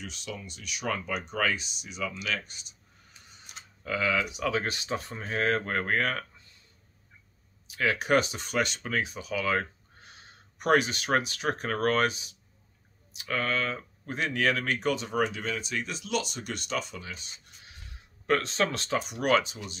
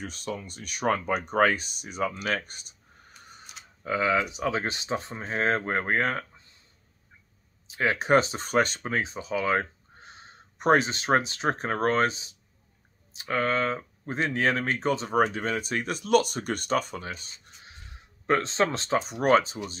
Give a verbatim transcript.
songs. Enshrined by Grace is up next. Uh, there's other good stuff from here. Where are we at? Yeah, Curse the Flesh, Beneath the Hollow. Praise the Strength, Stricken Arise. Uh, Within the Enemy, Gods of Our Own Divinity. There's lots of good stuff on this. But some of the stuff right towards the